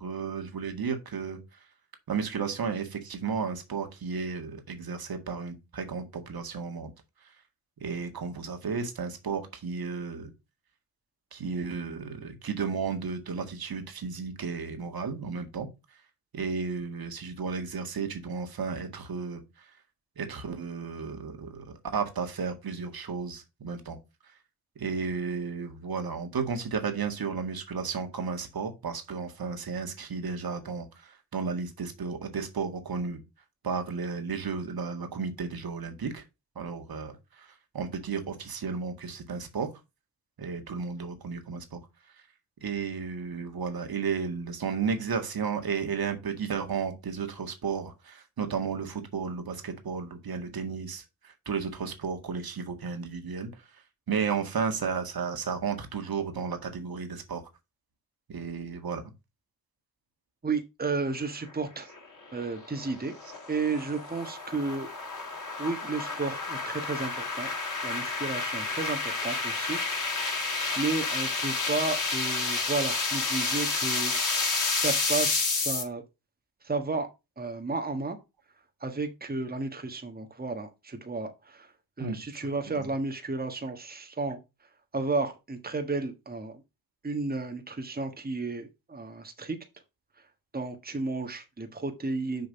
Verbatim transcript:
Heu, je voulais dire que la musculation est effectivement un sport qui est, heu, exercé par une très grande population au monde et comme vous savez, c'est un sport qui, heu, qui, heu, qui demande de de l'attitude physique et morale en même temps et heu, si tu dois l'exercer, tu dois enfin être, heu, être, heu, apte à faire plusieurs choses en même temps et voilà, on peut considérer bien sûr la musculation comme un sport parce qu'enfin c'est inscrit déjà dans dans la liste des sports des sports reconnus par les les jeux la la comité des jeux olympiques. Alors, heu, on peut dire officiellement que c'est un sport et tout le monde le reconnu comme un sport et heu, voilà et les son exercice est elle est un peu différente des autres sports, notamment le football, le basketball ou bien le tennis, tous les autres sports collectifs ou bien individuels. Mais enfin ça ça ça rentre toujours dans la catégorie des sports et voilà. Oui, heu, je supporte, heu, tes idées et je pense que oui, le sport est très, très important, la musculation est très importante aussi, mais on ne peut pas, heu, voilà, négliger que ça passe ça ça va, heu, main en main avec, heu, la nutrition. Donc voilà, tu dois, heu, Oui, si tu vas faire de la musculation sans avoir une très belle, heu, une, heu, nutrition qui est, heu, stricte, donc tu manges les protéines